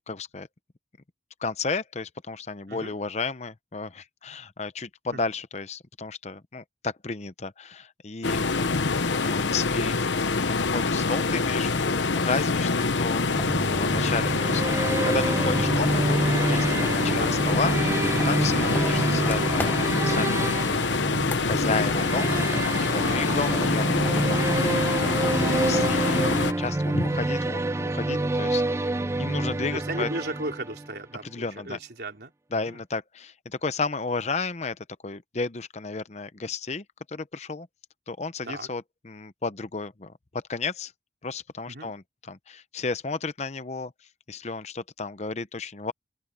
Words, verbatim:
как бы сказать, в конце, то есть потому что они более Мгм. уважаемые, э, э, чуть М. подальше, то есть потому что, ну, так принято. И если какой стол ты имеешь в виду, праздничный, то а, вначале, то есть, э, когда ты приходишь в комнату, вместо там начала стола, там все, конечно, сидят там сами хозяева дома, типа у них дом, и они могут там а, гостей часто могут выходить, могут уходить, то есть им нужно То есть двигаться они по ближе к выходу стоят, да, определенно, получа э, да. сидят, да? Да, Мгм. именно так. И такой самый уважаемый, это такой дедушка, наверное, гостей, который пришел, то он садится Так. вот м, под другой, э, под конец, просто потому что Мгм. он там, все смотрят на него, если он что-то там говорит очень